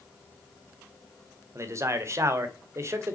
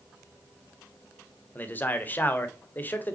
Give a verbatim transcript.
When they desired a shower, they shook the